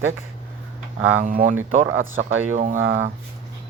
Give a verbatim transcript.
ang monitor at saka yung uh,